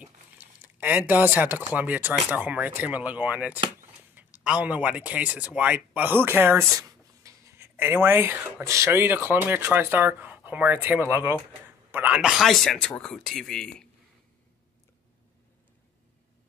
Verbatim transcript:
And it does have the Columbia TriStar Home Entertainment logo on it. I don't know why the case is white, but who cares? Anyway, let's show you the Columbia TriStar Home Entertainment logo, but on the Hisense Roku T V.